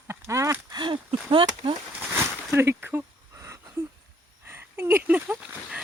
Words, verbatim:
Aray ko. Ang gina.